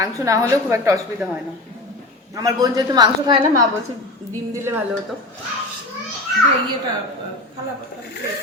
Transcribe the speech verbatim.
মাংস না হলেও খুব একটা অসুবিধা হয় না। আমার বোন যেহেতু মাংস খায় না, মা বলছে ডিম দিলে ভালো হতো।